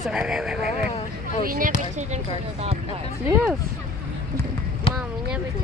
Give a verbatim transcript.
Oh, we never took them to the dog park. Yes. Mom, we never